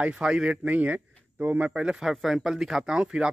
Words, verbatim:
आई five eight नहीं है। तो मैं पहले सैंपल दिखाता हूँ, फिर आप